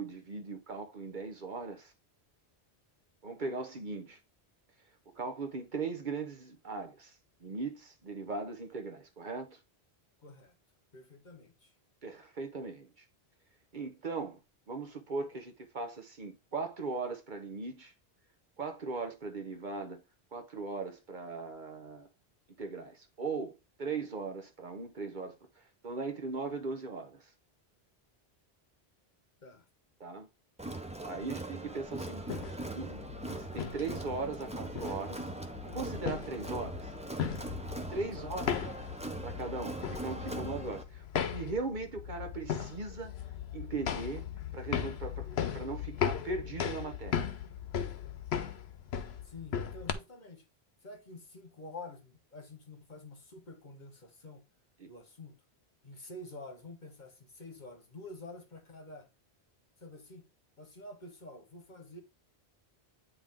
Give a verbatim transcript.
divide o cálculo em dez horas, vamos pegar o seguinte. O cálculo tem três grandes áreas. Limites, derivadas e integrais, correto? Correto, perfeitamente. Perfeitamente. Então, vamos supor que a gente faça assim, quatro horas para limite, quatro horas para derivada, quatro horas para integrais. Ou três horas para um, três horas para... Então dá entre nove a doze horas. Tá. Tá? Aí a gente tem que pensar assim, você tem três horas a quatro horas. Considerar três horas. três horas para cada um, não fica nove horas. O que realmente o cara precisa entender para não ficar perdido na matéria. Sim, então justamente, será que em cinco horas a gente não faz uma super condensação do assunto? Em seis horas, vamos pensar assim, seis horas, duas horas para cada, sabe assim? Assim, ó pessoal, vou fazer